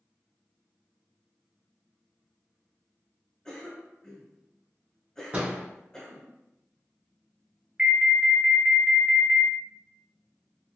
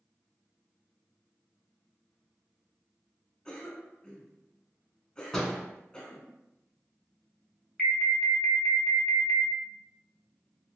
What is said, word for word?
(no speech)